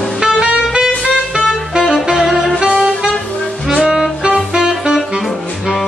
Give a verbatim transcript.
(no speech)